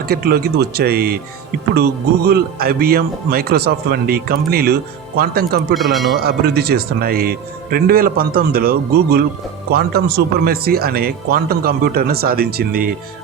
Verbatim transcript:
మార్కెట్లోకి వచ్చాయి. ఇప్పుడు గూగుల్, ఐబిఎం, మైక్రోసాఫ్ట్ వంటి కంపెనీలు క్వాంటమ్ కంప్యూటర్లను అభివృద్ధి చేస్తున్నాయి. రెండు వేల పంతొమ్మిదిలో గూగుల్ క్వాంటమ్ సూపర్మెసీ అనే క్వాంటమ్ కంప్యూటర్ను సాధించింది.